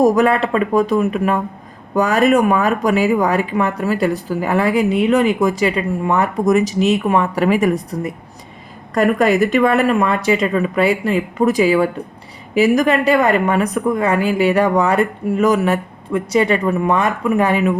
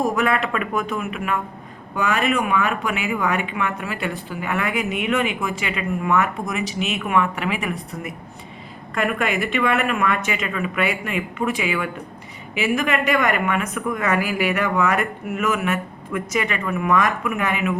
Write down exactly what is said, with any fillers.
ఉబలాట పడిపోతూ ఉంటున్నావు. వారిలో మార్పు అనేది వారికి మాత్రమే తెలుస్తుంది. అలాగే నీలో నీకు వచ్చేటటువంటి మార్పు గురించి నీకు మాత్రమే తెలుస్తుంది. కనుక ఎదుటి వాళ్ళను మార్చేటటువంటి ప్రయత్నం ఎప్పుడు చేయవద్దు. ఎందుకంటే వారి మనసుకు కానీ లేదా వారిలో న వచ్చేటటువంటి మార్పును కానీ నువ్వు